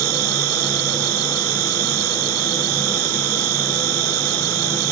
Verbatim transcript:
(no speech)